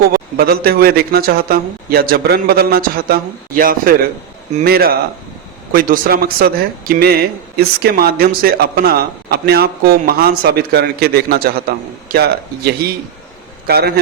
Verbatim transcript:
को बदलते हुए देखना चाहता हूँ या जबरन बदलना चाहता हूँ, या फिर मेरा कोई दूसरा मकसद है कि मैं इसके माध्यम से अपना अपने आप को महान साबित करके देखना चाहता हूँ। क्या यही कारण है